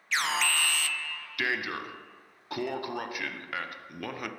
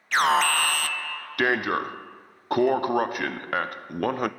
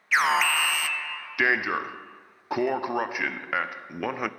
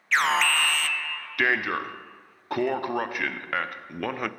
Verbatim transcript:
Danger. Core corruption at one hundred.